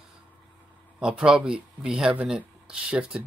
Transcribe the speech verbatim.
I'll probably be having it shifted